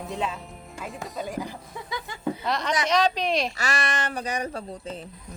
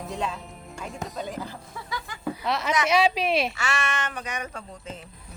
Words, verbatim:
Angela. Ay, dito pala yan. Ah, Ate Abby. Ah, mag-aral pa buti.